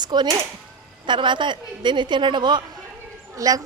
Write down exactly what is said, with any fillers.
తీసుకొని తర్వాత దీన్ని తినడమో లేకపోతే